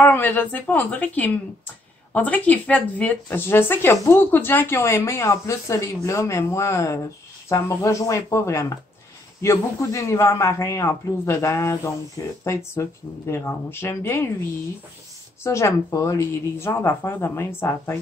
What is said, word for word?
mais je sais pas, on dirait qu'il on dirait qu'il est fait vite. Je sais qu'il y a beaucoup de gens qui ont aimé en plus ce livre-là, mais moi, ça me rejoint pas vraiment. Il y a beaucoup d'univers marins en plus dedans, donc euh, peut-être ça qui me dérange. J'aime bien lui. Ça, j'aime pas. Les, les genres d'affaires de même, ça tête,